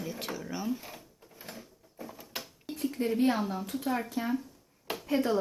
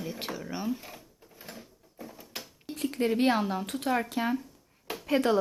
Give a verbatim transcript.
iletiyorum. İplikleri bir yandan tutarken pedala